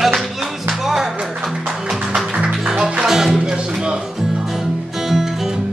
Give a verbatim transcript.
Another blues barber. I'll try not to mess him up.